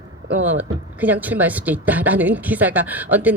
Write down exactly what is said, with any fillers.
어, 그냥 출마할 수도 있다라는 기사가 언뜻